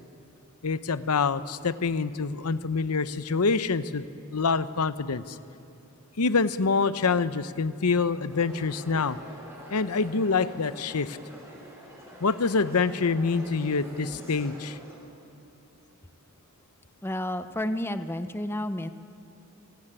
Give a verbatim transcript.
It's about stepping into unfamiliar situations with a lot of confidence. Even small challenges can feel adventurous now, and I do like that shift. What does adventure mean to you at this stage? Well, for me, adventure now meant